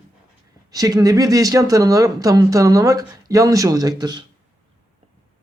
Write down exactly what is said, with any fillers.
şeklinde bir değişken tanımlamak, tanımlamak yanlış olacaktır.